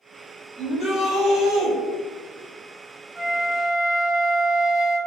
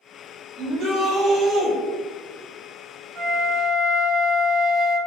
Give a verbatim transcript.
No!